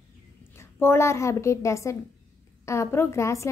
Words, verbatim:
polar habitat, dessert, அப்புறம் grassland